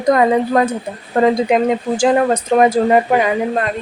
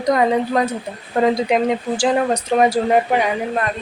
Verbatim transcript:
તો આનંદમાં જ હતા, પરંતુ તેમને પૂજાના વસ્ત્રોમાં જોનાર પણ આનંદમાં આવી